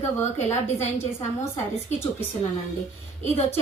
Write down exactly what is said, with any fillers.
Work ఎలా design చేసామో సారీస్ కి చూపిస్తున్నానండి. ఇది వచ్చే